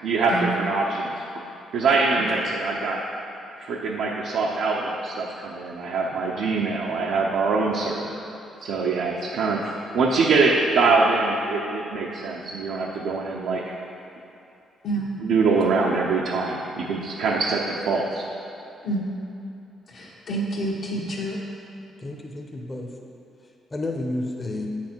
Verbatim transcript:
you have different options. Because I even get to, I've got freaking Microsoft Outlook stuff coming in. I have my Gmail. I have our own server. So yeah, it's kind of, once you get it dialed in, it, it makes sense. And you don't have to go in and like yeah. noodle around every time. You can just kind of set defaults. Mm-hmm. Thank you, teacher. Thank you, thank you both. I never used a